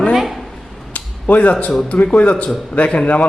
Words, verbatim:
মানে কই যাচ্ছ তুমি, কই যাচ্ছ? দেখেন আমার